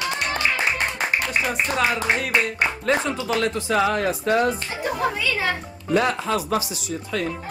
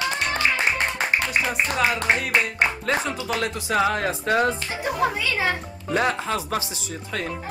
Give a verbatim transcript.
ايش هالسرعة الرهيبة؟ ليش انتوا ضليتوا ساعة يا استاذ؟ انتوا خمينة. لا هذا نفس الشيء طحين.